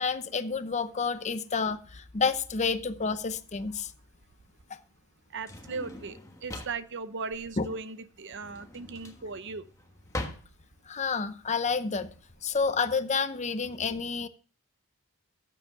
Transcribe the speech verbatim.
Sometimes a good workout is the best way to process things. Absolutely. It's like your body is doing the th- uh, thinking for you. Huh, I like that. So, other than reading, any